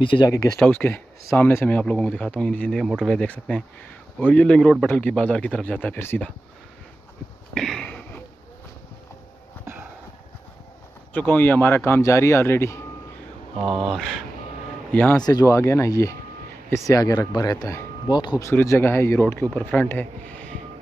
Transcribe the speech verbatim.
नीचे जाके guest house के सामने से मैं आप लोगों को दिखाता हूँ। नीचे मोटरवे देख सकते हैं और ये लिंक रोड बटल की बाज़ार की तरफ जाता है फिर सीधा। चुका हूँ, ये हमारा काम जारी है ऑलरेडी। और यहाँ से जो आगे ना, ये इससे आगे रकबा रहता है। बहुत खूबसूरत जगह है, ये रोड के ऊपर फ्रंट है।